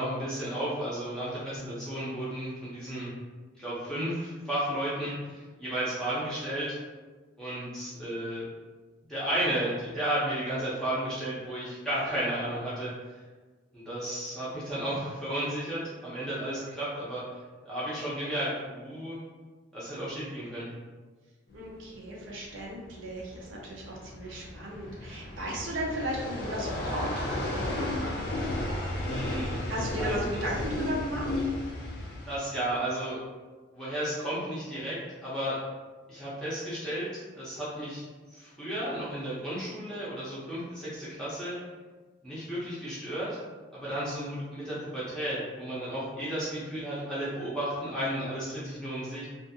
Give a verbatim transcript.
auch 'n bisschen auf. Also, nach der Präsentation wurden von diesen, ich glaube, fünf Fachleuten jeweils Fragen gestellt und, äh, der eine, d der hat mir die ganze Zeit Fragen gestellt, wo ich gar keine Ahnung hatte. Und das hat mich dann auch verunsichert. Am Ende hat alles geklappt, aber da habe ich schon gemerkt: „Uh, das hätte auch schiefgehen können.“ Okay, verständlich. Ist natürlich auch ziemlich spannend. Weißt du denn vielleicht, ob man das überhaupt Hm, Hast du dir da mal so Gedanken drüber gemacht? das ja, also, woher es kommt, nicht direkt, aber ich habe festgestellt, das hat mich früher noch in der Grundschule oder so fünfte, sechste Klasse nicht wirklich gestört, aber dann so mut mit der Pubertät, wo man dann auch eh das Gefühl hat, alle beobachten einen, alles dreht sich nur um sich.